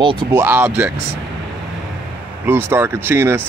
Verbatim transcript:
multiple objects. Blue star Kachina.